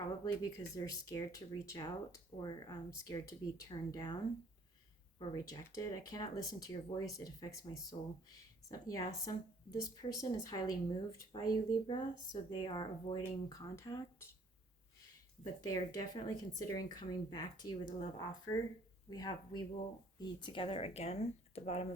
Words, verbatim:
probably because they're scared to reach out, or um, scared to be turned down or rejected. I cannot listen to your voice. It affects my soul. So yeah, some this person is highly moved by you, Libra, so they are avoiding contact, but they are definitely considering coming back to you with a love offer. We have, we will be together again at the bottom of